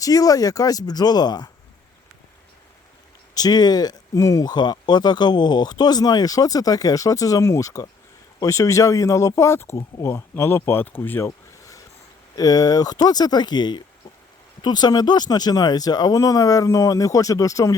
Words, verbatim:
Прилетіла якась бджола. Чи муха, отакового. Хто знає, що це таке, що це за мушка. Ось я взяв її на лопатку. О, на лопатку взяв. Е, хто це такий? Тут саме дощ починається, а воно, мабуть, не хоче дощом